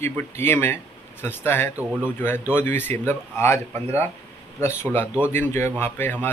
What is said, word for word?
की वो टीम है संस्था है, तो वो लोग जो है दो दिवसीय मतलब आज पंद्रह प्लस सोलह दो दिन जो है वहाँ पे हमारे